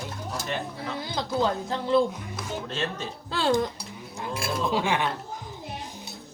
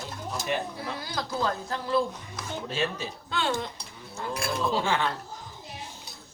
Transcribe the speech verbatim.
โอเคเนาะมากลัวอยู่ทั้งลุ่มบ่ได้เห็นติอือ